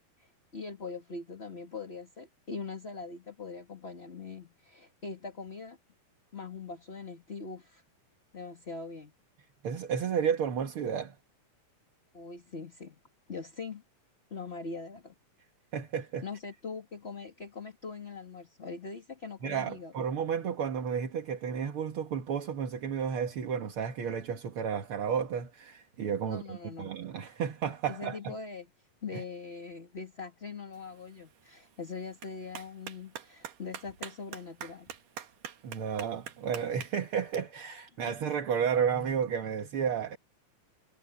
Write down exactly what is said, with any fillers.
Y el pollo frito también podría ser. Y una ensaladita podría acompañarme esta comida, más un vaso de Nestí, uff, demasiado bien. Ese, ese sería tu almuerzo ideal. Uy, sí, sí. Yo sí lo amaría de verdad. No sé tú qué come, qué comes tú en el almuerzo. Ahorita dices que no comes Mira, hígado. por un momento cuando me dijiste que tenías gustos culposos, pensé que me ibas a decir, bueno, sabes que yo le echo azúcar a las caraotas y yo como No, que... no, no, no. Ese tipo de, de desastre no lo hago yo. Eso ya sería un desastre sobrenatural. No, bueno, me hace recordar a un amigo que me decía,